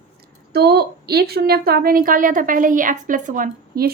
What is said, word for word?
तो एक शून्यक तो आपने निकाल लिया था पहले, ये एक्स प्लस वन, ये